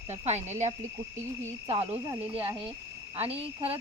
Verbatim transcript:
तर फायनली आपली कुट्टी ही चालू झालेली आहे आणि खरं